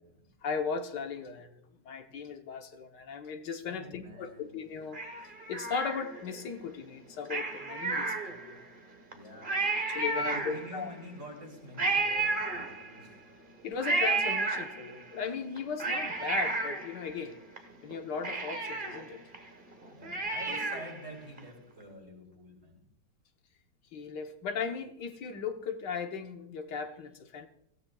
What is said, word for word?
I watch La Liga and my team is Barcelona. And I mean, just when I think about Coutinho, it's not about missing Coutinho. It's about the money we spend. You know, actually, when I look Coutinho, when he got his mention there, it was a transformation for him. I mean, he was not bad, but you know, again, when you have a lot of options, isn't it? I was sad that he left uh, Liverpool, man. He left. But I mean, if you look at, I think your captain, it's a fan.